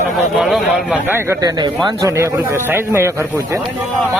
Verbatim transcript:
Number માલ માલમાં કાંઈ ઘટે નહીં. પાંચસો ને એક રૂપિયા સાઈઝમાં એક હરખું છે.